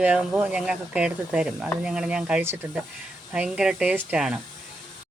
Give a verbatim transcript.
വേകുമ്പോൾ ഞങ്ങൾക്കൊക്കെ എടുത്ത് തരും. അത് ഞങ്ങൾ ഞാൻ കഴിച്ചിട്ടുണ്ട്. ഭയങ്കര ടേസ്റ്റാണ്.